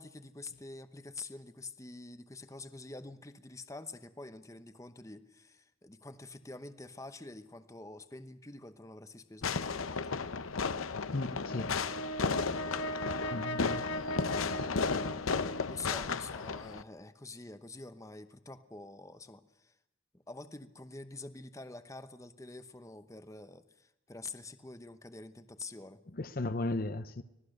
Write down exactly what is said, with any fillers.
di queste applicazioni, di questi- di queste cose così ad un click di distanza che poi non ti rendi conto di, di quanto effettivamente è facile, di quanto spendi in più, di quanto non avresti speso normalmente. Mm, sì. Lo so, lo so, è, è così, è così ormai. Purtroppo, insomma, a volte mi conviene disabilitare la carta dal telefono per, per essere sicuro di non cadere in tentazione. Questa è una buona idea, sì.